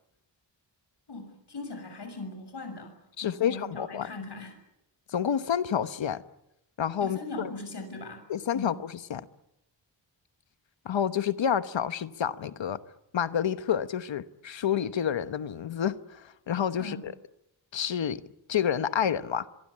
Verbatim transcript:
哦，听起来还挺魔幻的，以后是非我一定要来常魔幻。看看。总共三条线，然后每有三条故个事线，对吧？对三条故嗯，事线。然后就是第二条是讲那个玛格丽特，就是书里这个人的名字，然后就是嗯是这个人的爱人嘛。